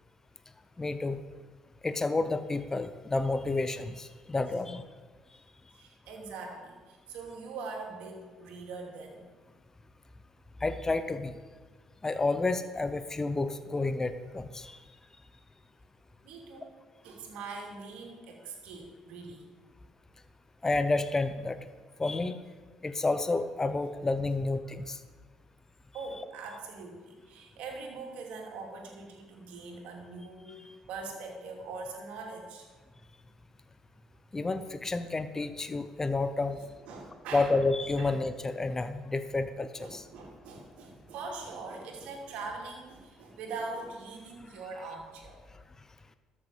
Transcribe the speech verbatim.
Me too. It's about the people, the motivations, the drama. Exactly. So you are a big reader then. I try to be. I always have a few books going at once. Me too. It's my main escape, really. I understand that. For me, it's also about learning new things. Oh, absolutely. Every book is an opportunity to gain a new perspective or some knowledge. Even fiction can teach you a lot of lot about human nature and uh, different cultures. For sure, it's like traveling without leaving your armchair.